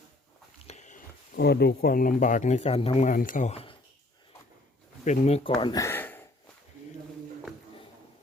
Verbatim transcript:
ก็ดูความลำบากในการทำงานเขาเป็นเมื่อก่อน